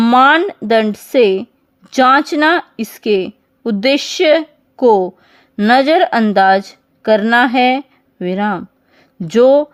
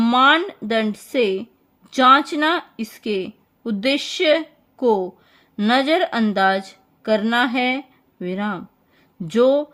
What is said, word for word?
मानदंड से जांचना इसके उद्देश्य को नज़रअंदाज करना है। विराम। जो